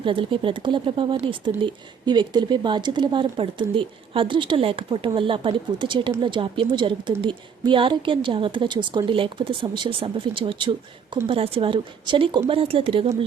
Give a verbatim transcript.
ప్రజలపై ప్రతికూల ప్రభావాన్ని ఇస్తుంది. ఈ వ్యక్తులపై బాధ్యతల భారం పడుతుంది. అదృష్టం లేకపోవటం వల్ల పని పూర్తి చేయడంలో జాప్యము జరుగుతుంది. మీ ఆరోగ్యాన్ని జాగ్రత్తగా చూసుకోండి, లేకపోతే సమస్యలు సంభవించవచ్చు. కుంభరాశి వారు శని కుంభరాశిలో తిరగడం